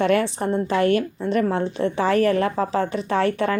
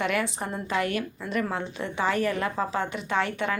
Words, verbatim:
ಹೋಗ್ತಾರೆ ಸ್ಕಂದನ ತಾಯಿ ಅಂದರೆ ಮಲ್ ತಾಯಿ ಅಲ್ಲ ಪಾಪ ಹತ್ರ ತಾಯಿ ಥರ